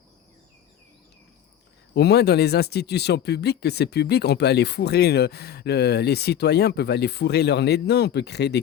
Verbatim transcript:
Au moins dans les institutions publiques, que c'est public, on peut aller fourrer le le les citoyens peuvent aller fourrer leur nez dedans, on peut créer des